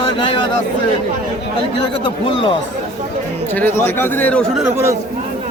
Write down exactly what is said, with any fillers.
নাইবাদ আসছে, তাহলে কৃষকের তো ফুল লস। সরকার দিন এই রসুনের উপর